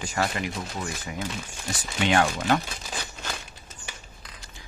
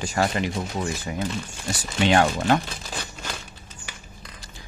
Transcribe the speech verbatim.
တခြားtwenty-four voltတွေဆိုရင်မရဘူးပေါ့နော်